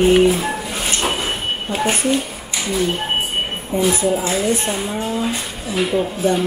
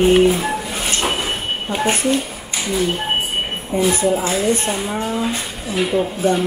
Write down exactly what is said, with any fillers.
apa sih hmm, pensil alis sama untuk gambar.